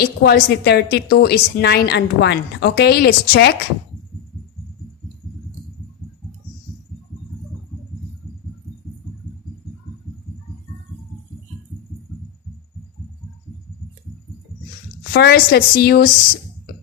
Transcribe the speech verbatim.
equals ni thirty-two is nine and one. Okay, let's check. First, let's use